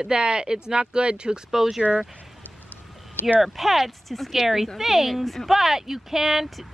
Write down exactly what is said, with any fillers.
that it's not good to expose your your pets to scary things, but you can't